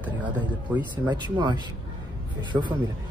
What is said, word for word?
Tá ligado? Aí depois você mete marcha. Fechou, família?